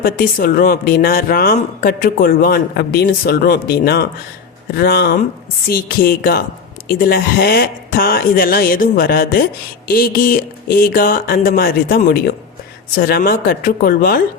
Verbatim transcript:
பற்றி சொல்கிறோம் அப்படின்னா ராம் கற்றுக்கொள்வான் அப்படின்னு சொல்கிறோம் அப்படின்னா ராம் சீகேகா. இதில் ஹே தா இதெல்லாம் எதுவும் வராது. ஏகி ஏகா அந்த மாதிரி தான் முடியும். ஸோ ரமா கற்றுக்கொள்வாள்,